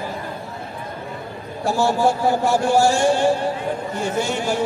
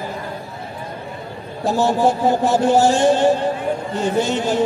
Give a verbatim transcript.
तमाम सख्त मुकाबलो है। ये